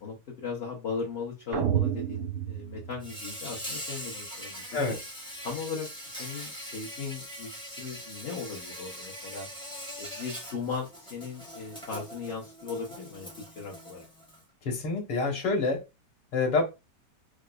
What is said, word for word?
O noktada biraz daha bağırmalı, çağırmalı dediğin, eee, metal müziğin de aslında sevmediğin söylendi. Peki, Evet. tam olarak senin sevdiğin müzik türü ne olabilir orada mesela? Eee, bir Duman senin, eee, tarzını yansıtıyor olabilir mi, hani, Türkçe rock olarak? Kesinlikle. Yani, şöyle, eee, ben